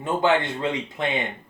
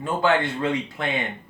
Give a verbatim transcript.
nobody's really playing